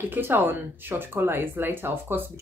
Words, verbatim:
applicator on short collar is lighter, of course,